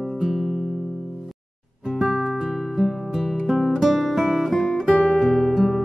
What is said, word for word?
(no speech)